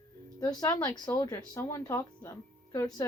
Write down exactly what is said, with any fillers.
Those sound like soldiers. Someone talk to them. Goat said,